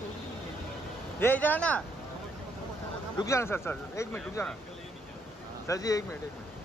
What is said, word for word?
ये इधर है ना, रुक जाना सर सर एक मिनट रुक जाना सर जी, एक मिनट एक मिनट